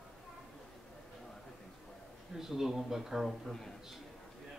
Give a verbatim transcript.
Here's a little one by Carl Perkins.